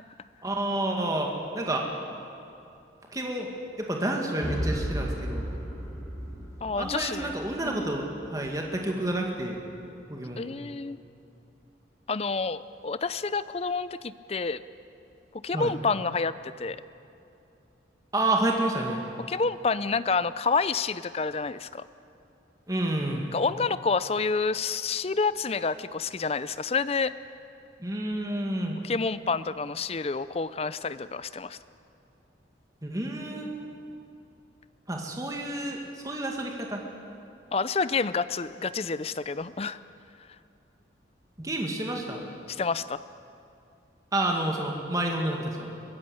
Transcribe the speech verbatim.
ああ、なんか、ポケモン、やっぱ男子はめっちゃ好きなんですけど、ああ、あんまりそのなんか女子も。女の子と、はい、やった記憶がなくて、ポケモン。ええ、あの、私が子供の時って、ポケモンパンはい。が流行ってて、ああ、流行ってましたポケね。モンパンになんかあの、可愛いシールとかあるじゃないですか。うん。女の子はそういうシール集めが結構好きじゃないですか。それで、うーポケモンん。パンとかのシールを交換したりとかしてました。うーん。あ、そういう、そういう遊び方。あ、私はゲームガチ、ガチ勢でしたけど。ゲームしてました？してました。あ、あの、その、周りの女の子たちは。